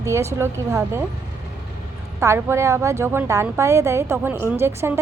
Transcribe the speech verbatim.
দিয়েছিল কিভাবে। তারপরে আবার যখন ডান পায়ে দেয় তখন ইঞ্জেকশনটা